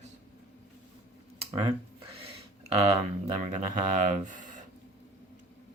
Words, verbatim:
right? Um, then we're going to have